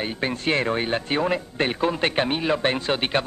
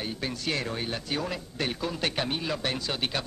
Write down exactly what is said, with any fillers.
il pensiero e l'azione del conte Camillo Benso di Cavour.